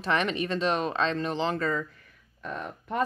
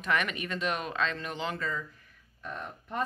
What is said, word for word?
time, and even though I'm no longer uh, positive